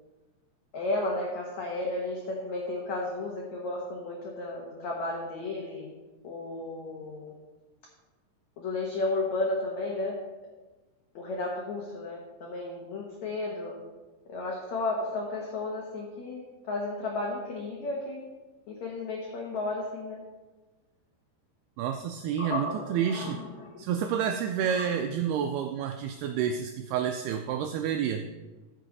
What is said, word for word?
Ela, né, Caça-Hélice, a gente tem- também tem o Cazuza, que eu gosto muito da- do trabalho dele, o, o do Legião Urbana também, né, o Renato Russo, né, também muito cedo. Eu acho que são, são pessoas, assim, que fazem um trabalho incrível e que, infelizmente, foi embora, assim, né. Nossa, sim, é muito triste. Se você pudesse ver de novo algum artista desses que faleceu, qual você veria?